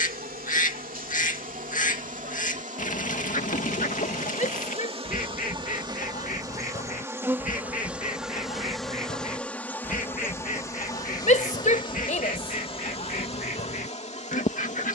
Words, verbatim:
Mister Penis.